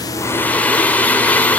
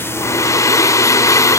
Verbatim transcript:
(no speech)